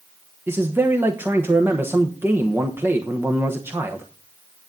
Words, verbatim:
This is very like trying to remember some game one played when one was a child.